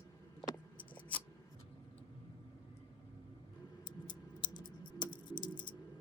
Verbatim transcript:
(no speech)